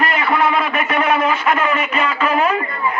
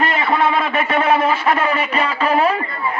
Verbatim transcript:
এখন আমরা দেখতে পেলাম অসাধারণ একটি আক্রমণ।